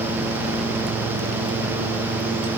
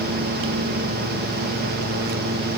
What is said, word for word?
(no speech)